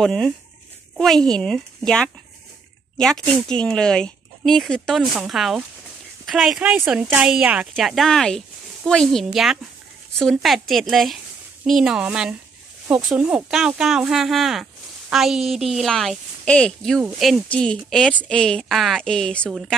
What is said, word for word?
ผลกล้วยหินยักษ์ยักษ์จริงๆเลยนี่คือต้นของเขาใครๆสนใจอยากจะได้กล้วยหินยักษ์ศูนย์แปดเจ็ดเลยนี่หน่อมันหกศูนย์หก เก้าเก้าห้าห้า ไอ ดี ไลน์ เอ ยู เอ็น จี เอส เอ อาร์ เอ ศูนย์เก้า